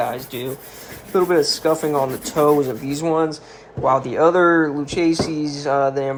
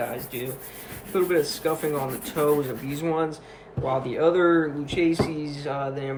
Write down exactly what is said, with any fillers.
guys do. A little bit of scuffing on the toes of these ones, while the other Luchase's, uh, the